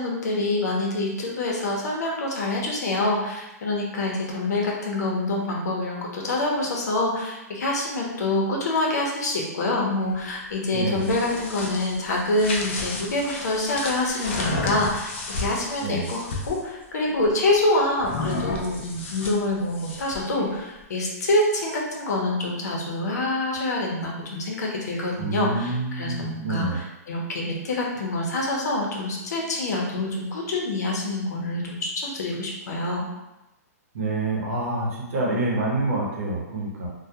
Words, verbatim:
것들이 많이들 유튜브에서 설명도 잘 해 주세요. 그러니까 이제 덤벨 같은 거 운동 방법 이런 것도 찾아보셔서 이렇게 하시면 또 꾸준하게 하실 수 있고요. 뭐 이제 덤벨 네. 같은 거는 작은 이제 무게부터 시작을 하시면 되니까 그렇게 하시면 될 것 네. 같고, 그리고 최소한 그래도 아. 음 운동을 뭐 못하셔도 이 스트레칭 같은 거는 좀 자주 하셔야 된다고 좀 생각이 들거든요. 그래서 음. 뭔가 네네. 이렇게 매트 같은 걸 사셔서 좀 스트레칭이라도 좀 꾸준히 하시는 거를 좀 추천드리고 싶어요. 네. 아 진짜 예 맞는 것 같아요 보니까.